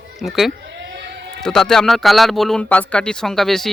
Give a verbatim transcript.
ওকে, তো তাতে আপনার কালার বলুন, পাশ কাঠির সংখ্যা বেশি,